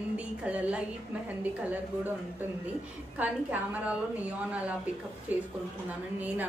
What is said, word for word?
Mehndi colour, light mehndi colour కూడా ఉంటుంది. కానీ కెమెరాలో నియాన్ అలా పికప్ చేసుకుంటున్నాను నేను